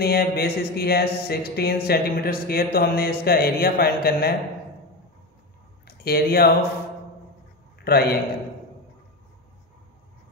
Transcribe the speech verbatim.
नहीं है, बेस इसकी है सिक्सटीन सेंटीमीटर स्क्वायर। तो हमने इसका एरिया फाइंड करना है, एरिया ऑफ ट्राइंगल।